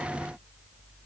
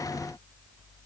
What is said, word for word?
(no speech)